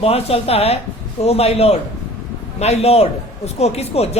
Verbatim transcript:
बहस चलता है, oh my Lord, my Lord, उसको किसको